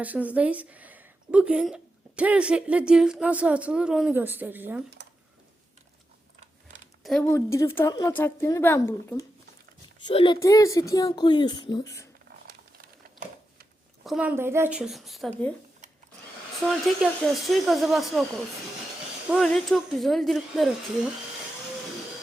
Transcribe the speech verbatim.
Karşınızdayız. Bugün Terraset drift nasıl atılır onu göstereceğim. Tabi bu drift atma taktiğini ben buldum. Şöyle Terraset'i yan koyuyorsunuz. Kumandayı da açıyorsunuz tabi. Sonra tek yapacağınız şey gaza basmak olsun. Böyle çok güzel driftler atıyor.